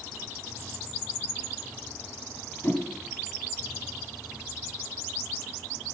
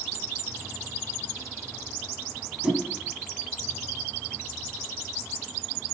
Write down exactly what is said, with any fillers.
(no speech)